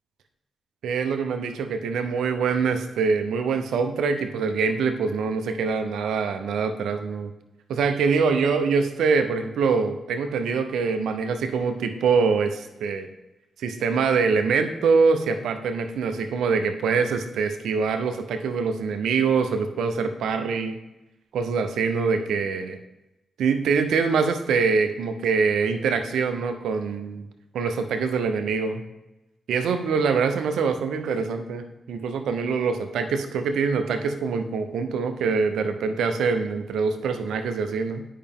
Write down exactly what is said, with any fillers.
Sí, es lo que me han dicho, que tiene muy buen, este, muy buen soundtrack y pues el gameplay pues no, no se queda nada, nada atrás, ¿no? O sea, que digo, yo, yo este, por ejemplo, tengo entendido que maneja así como tipo, este, sistema de elementos y aparte meten así como de que puedes, este, esquivar los ataques de los enemigos o les puedes hacer parry, cosas así, ¿no? De que ti- ti- tienes más, este, como que interacción, ¿no? Con, con los ataques del enemigo. Y eso, pues, la verdad, se me hace bastante interesante. Incluso también lo- los, ataques, creo que tienen ataques como en conjunto, ¿no? Que de repente hacen entre dos personajes y así, ¿no?